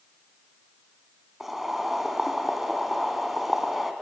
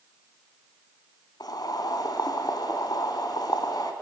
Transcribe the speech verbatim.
(no speech)